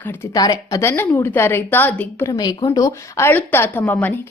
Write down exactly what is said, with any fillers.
ಕಡಿದಿದ್ದಾರೆ. ಅದನ್ನ ನೋಡಿದ ರೈತ ದಿಗ್ಭ್ರಮೆಗೊಂಡು ಅಳುತ್ತಾ ತಮ್ಮ ಮನೆಗೆ